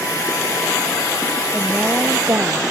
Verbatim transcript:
And now I'm done.